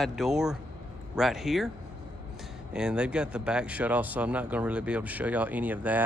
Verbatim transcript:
door right here, and they've got the back shut off, so I'm not going to really be able to show y'all any of that.